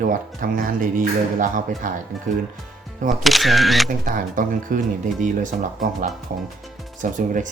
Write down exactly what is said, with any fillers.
จังหวะทำงานได้ดีเลยเวลาเราไปถ่ายกลางคืนจังหวะเก็บแสงต่างๆตอนกลางคืนนี่ได้ดีเลยสำหรับกล้องหลักของ Samsung Galaxy